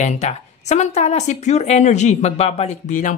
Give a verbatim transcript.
benta. Samantala si Pure Energy magbabalik bilang